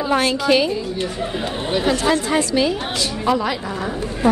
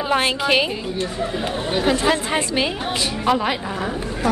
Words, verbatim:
Lion King. Can entice me? I like that.